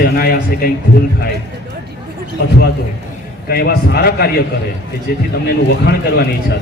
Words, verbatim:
અનાયાસે કંઈક ભૂલ થાય અથવા તો કંઈ એવા સારા કાર્ય કરે કે જેથી તમને એનું વખાણ કરવાની ઈચ્છા